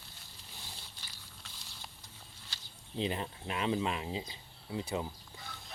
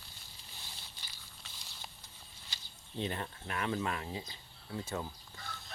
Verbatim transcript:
นี่นะฮะน้ำมันมาอย่างนี้ท่านผู้ชม